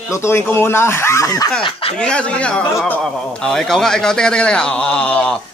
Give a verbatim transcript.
Lutuin ko muna. Sige nga, sige nga. Oh, oh, oh, oh. Oh, ikaw nga, ikaw. Teka, teka, teka. Oh.